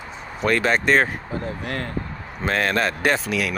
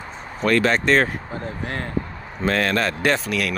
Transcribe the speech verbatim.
Way back there? By that van. Man, that definitely ain't no